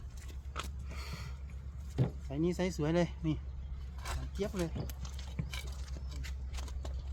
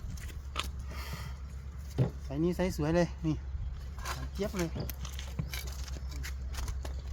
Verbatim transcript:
ไซส์นี้ไซส์สวยเลยนี่เจี๊ยบเลย